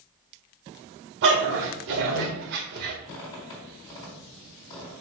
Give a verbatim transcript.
(no speech)